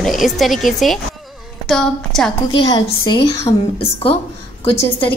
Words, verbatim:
इस तरीके से। तो अब चाकू की हेल्प से हम इसको कुछ इस तरीके